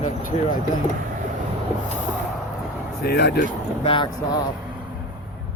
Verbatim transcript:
That too, I think. See, that just backs off.